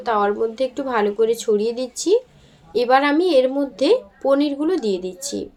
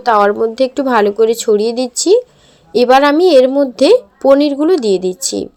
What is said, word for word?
তাওয়ার মধ্যে একটু ভালো করে ছড়িয়ে দিচ্ছি। এবার আমি এর মধ্যে পনিরগুলো দিয়ে দিচ্ছি।